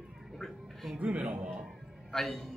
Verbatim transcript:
このブーメランは？はい。